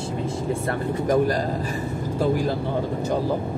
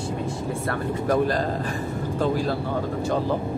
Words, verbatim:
ماشي ماشي لسه عامل لكم جوله طويله النهارده ان شاء الله.